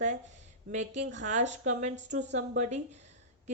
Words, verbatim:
सकता है, making harsh comments to somebody,